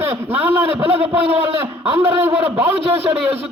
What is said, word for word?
నాన్నని పిలకపోయిన వాళ్ళని అందరినీ కూడా బాగు చేశాడు యేసు.